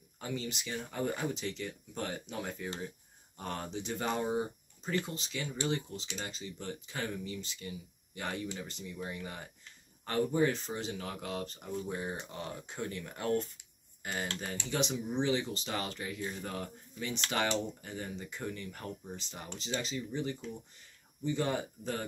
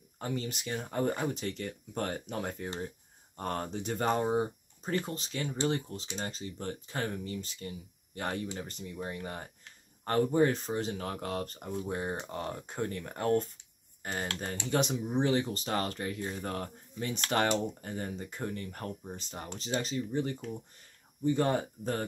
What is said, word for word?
a meme skin. I would I would take it, but not my favorite. Uh, the Devourer, pretty cool skin, really cool skin actually, but kind of a meme skin. Yeah, you would never see me wearing that. I would wear Frozen Nogops. I would wear uh, Codename Elf, and then he got some really cool styles right here. The main style, and then the Codename Helper style, which is actually really cool. We got the